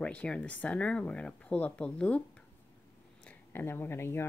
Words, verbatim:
right here in the center. We're going to pull up a loop, and then we're going to yarn